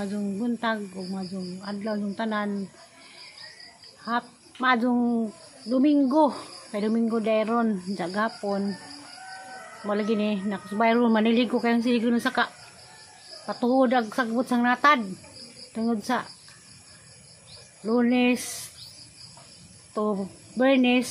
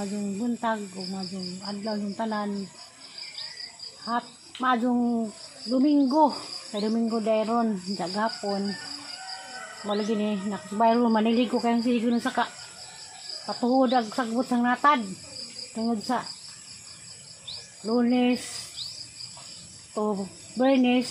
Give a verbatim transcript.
Majung buntag o majung adlaw yung tanan. Hap, majung Domingo. Kay Domingo deron, jagapon. Wala gini, nakasubayro maniligo kayong siligo nun saka. Patuhod ag sagbot sang natad. Tungod sa Lunes to Bernes,